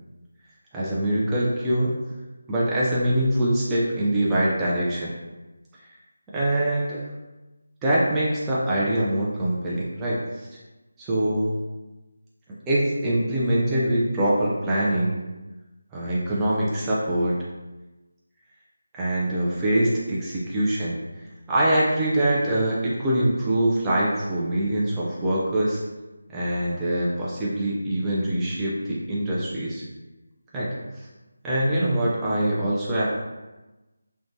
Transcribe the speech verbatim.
as a miracle cure, but as a meaningful step in the right direction. And that makes the idea more compelling, right? So, if implemented with proper planning, uh, economic support, and uh, phased execution, I agree that uh, it could improve life for millions of workers and uh, possibly even reshape the industries, right? And you know what? I also